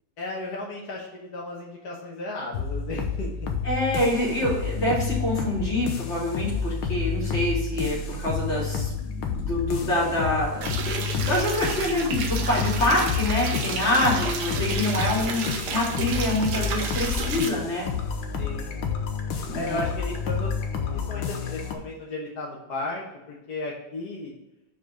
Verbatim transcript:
É, eu realmente acho que ele dá umas indicações erradas, assim. É, ele eu deve se confundir, provavelmente, porque não sei se é por causa das do do da da da geografia mesmo, do pa do parque, né, que tem árvores, mas ele não é um uma trilha muitas vezes precisa, né. Sim. É, eu acho que ele, quando principalmente assim, nesse momento onde ele tá no parque, porque aqui